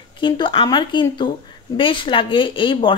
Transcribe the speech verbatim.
কিন্তু আমার কিন্তু বেশ লাগে এই